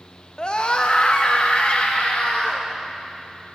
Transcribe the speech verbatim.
(no speech)